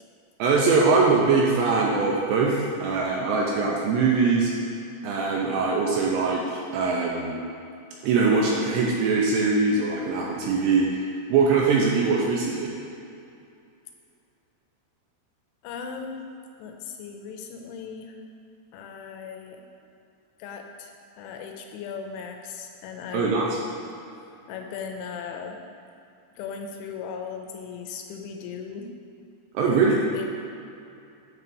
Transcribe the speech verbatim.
Uh, so I'm a big fan of both. Uh, I like to go out to the movies, and I also like, um, you know, watching like an H B O series or like an Apple T V. What kind of things have you watched recently? Um, let's see. Recently, I got uh, H B O Max, and I. Oh, nice. I've been uh, going through all of the Scooby-Doo. Oh, really?